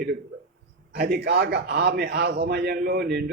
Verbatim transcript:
అది కాక ఆమె ఆ సమయంలో నిండు